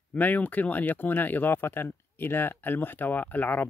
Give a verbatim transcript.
ما يمكن أن يكون إضافة إلى المحتوى العربي.